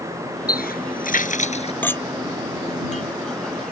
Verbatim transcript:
(no speech)